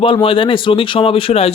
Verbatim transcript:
football ময়দানে শ্রমিক সমাবেশের আয়োজন